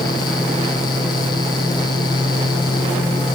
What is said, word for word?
(no speech)